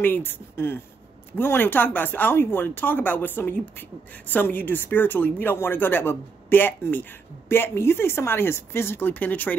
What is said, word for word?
I mean, mm, we don't want to talk about, I don't even want to talk about what some of you, some of you do spiritually. We don't want to go that, but bet me, bet me. You think somebody has physically penetrated